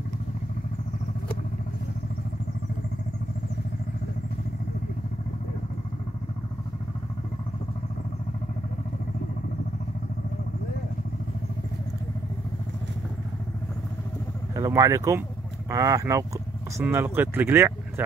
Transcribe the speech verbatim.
السلام عليكم. ها حنا وصلنا لقيت القليع.